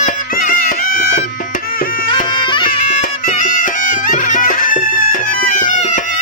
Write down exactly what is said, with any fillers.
(no speech)